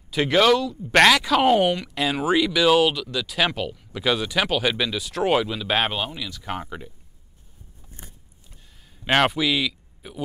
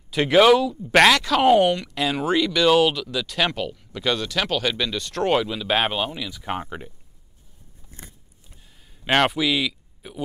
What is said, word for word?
to go back home and rebuild the temple, because the temple had been destroyed when the Babylonians conquered it. Now, if we